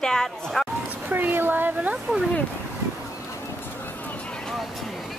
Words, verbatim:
That it's pretty alive and up over here.